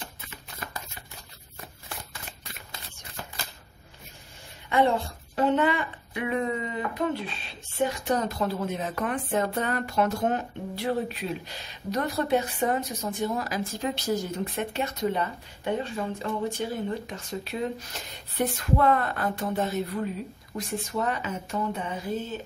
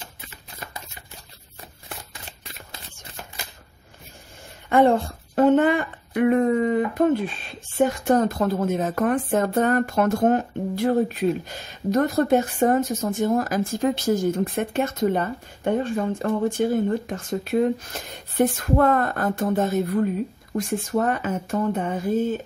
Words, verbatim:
Alors, on a le pendu. Certains prendront des vacances, certains prendront du recul. D'autres personnes se sentiront un petit peu piégées. Donc cette carte-là, d'ailleurs je vais en retirer une autre parce que c'est soit un temps d'arrêt voulu, ou c'est soit un temps d'arrêt